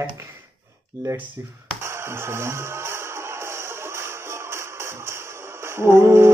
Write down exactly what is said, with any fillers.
Let's see this again. Oh.